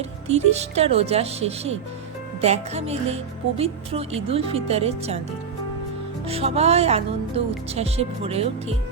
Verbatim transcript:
তিরিশটা রোজার শেষে দেখা মেলে পবিত্র ঈদ উল ফিতরের চাঁদের। সবাই আনন্দ উচ্ছ্বাসে ভরে ওঠে